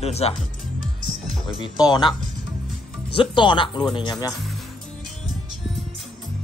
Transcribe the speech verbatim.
đơn giản, bởi vì to nặng, rất to nặng luôn anh em nhá.